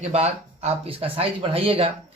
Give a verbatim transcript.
के बाद आप इसका साइज बढ़ाइएगा